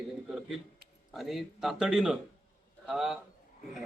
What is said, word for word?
करतील आणि तातडीनं हा